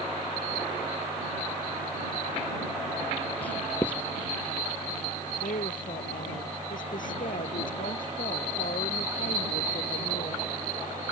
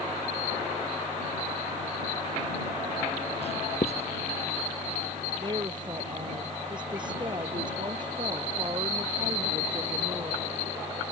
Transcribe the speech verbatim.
Verified is described with one star or in the high notes of a meal.